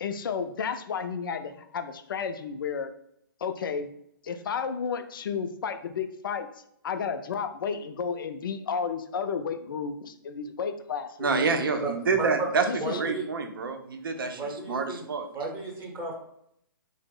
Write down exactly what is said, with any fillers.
And so that's why he had to have a strategy where, okay, if I want to fight the big fights, I gotta drop weight and go and beat all these other weight groups in these weight classes. No, yeah, yo, he did that. That's a great point, bro. He did that shit smart as fuck. Why do you think of